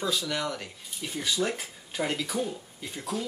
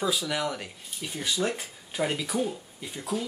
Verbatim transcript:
personality. If you're slick, try to be cool. If you're cool,